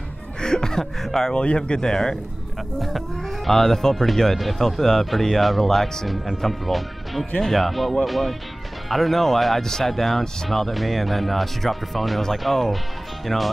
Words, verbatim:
All right, well, you have a good day, all right? uh, that felt pretty good. It felt uh, pretty uh, relaxed and, and comfortable. Okay. Yeah. What, what, why? I don't know. I, I just sat down, she smiled at me, and then uh, she dropped her phone and I was like, oh, you know,